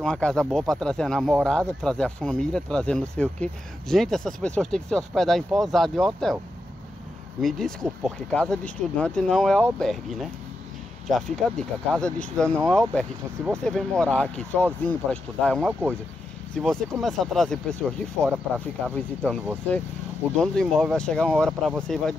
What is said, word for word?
Uma casa boa para trazer a namorada, trazer a família, trazer não sei o que. Gente, essas pessoas têm que se hospedar em pousada e hotel. Me desculpe, porque casa de estudante não é albergue, né? Já fica a dica, casa de estudante não é albergue. Então se você vem morar aqui sozinho para estudar é uma coisa. Se você começar a trazer pessoas de fora para ficar visitando você, o dono do imóvel vai chegar uma hora para você e vai